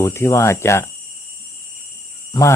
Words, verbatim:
ที่ว่าจะมาก